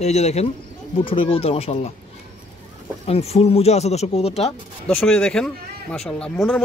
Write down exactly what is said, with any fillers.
এই যে দেখেন বুটফুটে কবুতর মাশাআল্লাহ, ফুল মোজা আছে দর্শক কবুতরটা। দর্শক এই দেখেন মাশাআল্লাহ মনের